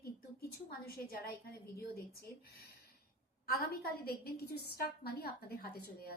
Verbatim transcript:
কিন্তু কিছু মানুষের যারা এখানে ভিডিও দেখছেন আগামীকালই দেখবেন কিছু স্টাক মানি আপনাদের হাতে চলে